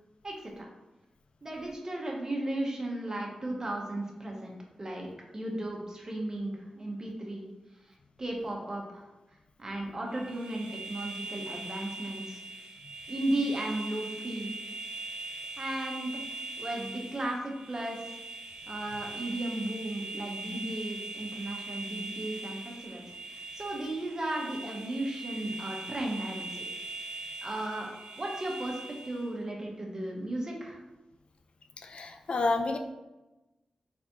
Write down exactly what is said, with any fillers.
et cetera. The digital revolution like two thousands present, like YouTube, streaming, M P three, K pop up, and auto tune and technological advancements, indie and lo-fi, and with the classic plus uh, E D M boom like D Js, international D Js, and festivals. So these are the evolution uh, trend, I would say. Uh, what's your perspective related to the music? Uh, we